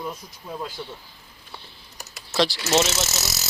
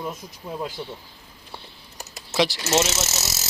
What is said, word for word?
Burası çıkmaya başladı. Kaç oraya bakalım.